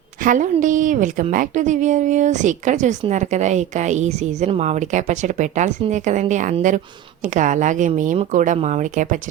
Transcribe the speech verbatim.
Hello అండి, welcome back to Divya reviews. ఇక్కడ చూస్తున్నారు కదా, ఇక ఈ సీజన్ మామిడికాయ పచ్చడి పెట్టాల్సిందే కదండి అందరూ. ఇక అలాగే మేము కూడా మామిడికాయ పచ్చడి